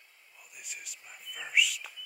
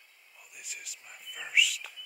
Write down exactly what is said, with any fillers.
Well, this is my first